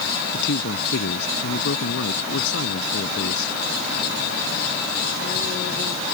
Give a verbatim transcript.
The two ghost figures and the broken light were silent for a place.